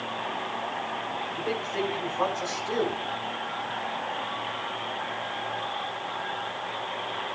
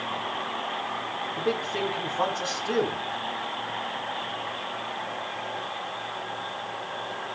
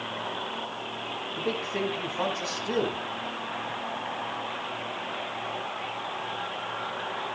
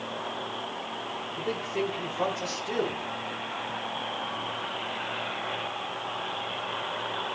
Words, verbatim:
The big thing confronts us still.